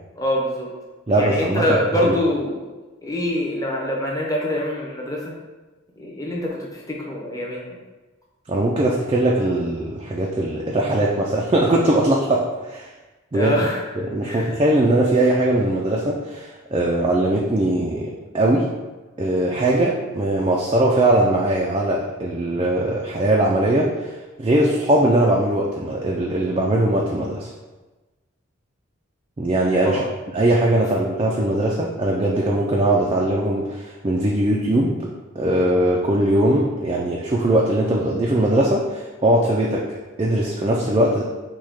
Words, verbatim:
آه بالضبط. لا بس يعني أنت عامة برضه كل إيه ل لمّا نرجع كده أيام المدرسة، إيه اللي أنت كنت بتفتكره أياميها؟ أنا ممكن أفتكر لك الحاجات ال- الرحلات مثلا أنا كنت بطلعها بجد. آه. مش متخيل إن أنا في أي حاجة من المدرسة آه، علمتني قوي آه، حاجة م- مؤثرة فعلا معايا على الحياة العملية، غير الصحاب اللي أنا بعمله وقت الم- اللي بعملهم وقت المدرسة. يعني أنا شايف إن آه. أي حاجة أنا اتعلمتها في المدرسة أنا بجد كان ممكن أقعد أتعلمهم من فيديو يوتيوب آه، كل يوم. يعني شوف الوقت اللي أنت بتقضيه في المدرسة واقعد في بيتك ادرس في نفس الوقت